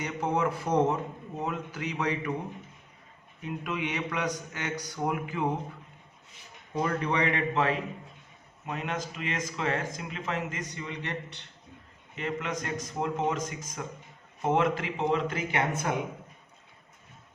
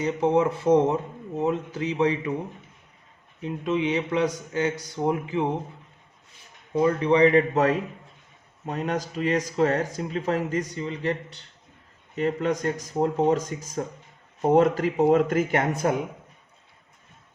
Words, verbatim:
a power four whole three by two into a plus x whole cube whole divided by minus two a square. Simplifying this, you will get a plus x whole power six, power three, power three cancel.